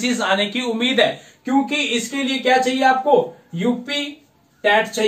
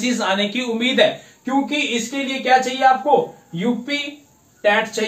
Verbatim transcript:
आने की उम्मीद है, क्योंकि इसके लिए क्या चाहिए आपको, यूपी टेट चाहिए।